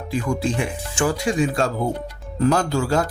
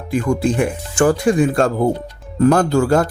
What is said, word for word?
होती है। चौथे दिन का भोग माँ दुर्गा